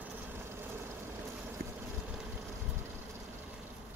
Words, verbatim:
(no speech)